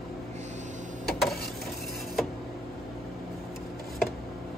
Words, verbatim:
(no speech)